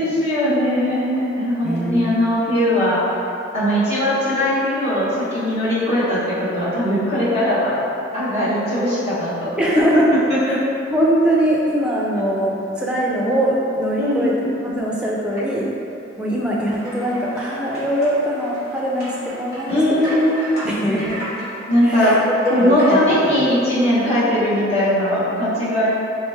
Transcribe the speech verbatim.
ですよね。ほんとにあの冬は、あの一番辛い冬を先に乗り越えたってことは、多分これからは上がり調子かなと。ほんとに今あの辛いのを乗り越えて、うん。ほんとにおっしゃる通り、もう今やっとなんか、ああ、ヨーロッパの春の日ってこんなに素敵うん。っていう。なんか、このためにいちねん耐えてるみたいな感じが